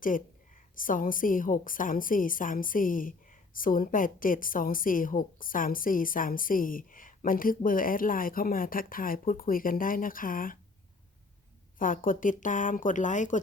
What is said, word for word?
เจ็ด สอง สี่ หก สาม สี่ สาม สี่ ศูนย์ แปด เจ็ด สอง สี่ หก สาม สี่ สาม สี่บันทึกเบอร์แอดไลน์เข้ามาทักทายพูดคุยกันได้นะคะฝากกดติดตามกดไลค์กด